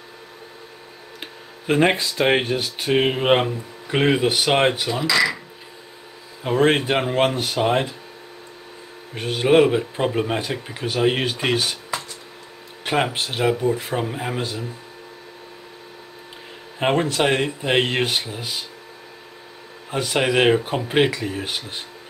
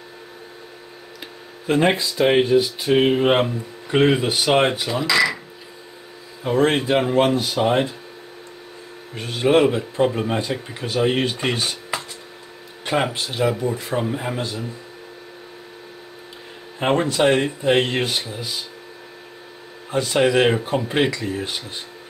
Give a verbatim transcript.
The next stage is to um, glue the sides on. I've already done one side, which is a little bit problematic because I used these clamps that I bought from Amazon. And I wouldn't say they're useless, I'd say they're completely useless.